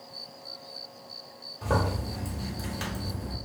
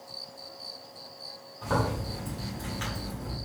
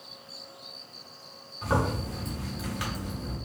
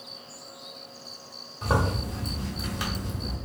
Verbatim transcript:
(no speech)